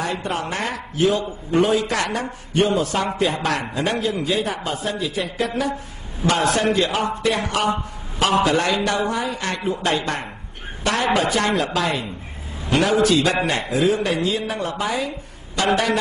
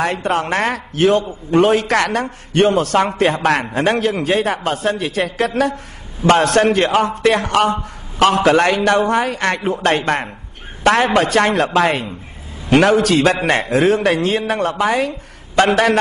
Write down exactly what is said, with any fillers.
anh tròn ná vô lôi cả nắng vô một xong tiệt bàn nắng dừng giấy đã bờ sân gì che kết ná bờ sân gì o tiệt o o cả lấy đâu hay ai đụ đầy bàn tay bờ tranh là bành nâu chỉ vật nè rương đầy nhiên đang là bánh bàn